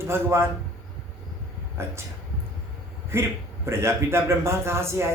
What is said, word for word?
भगवान। अच्छा, फिर प्रजापिता ब्रह्मा कहाँ से आए?